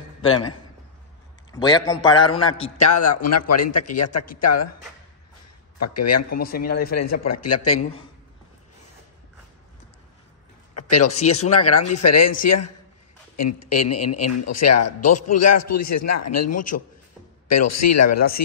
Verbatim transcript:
Espérenme. Voy a comparar una quitada, una cuarenta que ya está quitada, para que vean cómo se mira la diferencia. Por aquí la tengo. Pero sí es una gran diferencia. En, en, en, en, o sea, dos pulgadas tú dices, nah, no es mucho. Pero sí, la verdad sí.